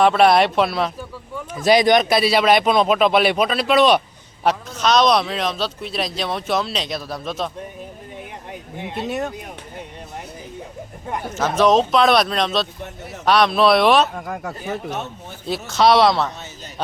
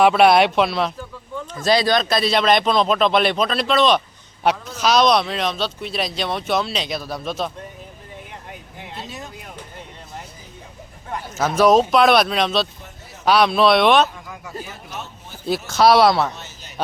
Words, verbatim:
આપણા આઈફોનમાં જય દ્વારકાધીશ આપણે આઈફોનમાં ફોટો પાડી ફોટો નહીં પડવો આ ખાવા મળ્યો આમ જોત કુજરાની જેમ આવું છું અમને કહેતો આમ જોતો આમ જો ઉપાડવા જ મળ્યો આમ જોત આમ ન હોય હો એ ખાવામાં